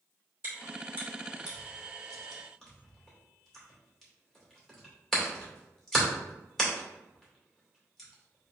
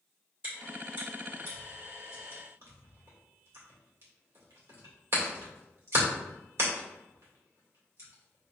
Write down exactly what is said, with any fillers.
(no speech)